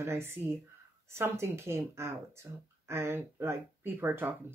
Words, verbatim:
and I see something came out and like people are talking